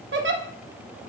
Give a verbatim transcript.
(no speech)